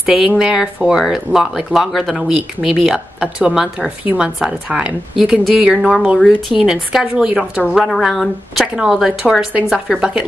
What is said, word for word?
staying there for lo like longer than a week, maybe up, up to a month or a few months at a time. You can do your normal routine and schedule. You don't have to run around checking all the tourist things off your bucket